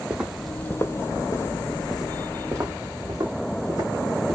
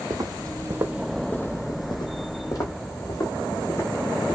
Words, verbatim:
(no speech)